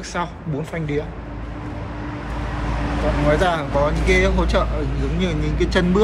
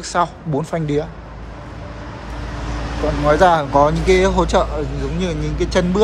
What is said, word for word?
Sau bốn phanh đĩa. Còn ngoài ra có những cái hỗ trợ giống như những cái chân bước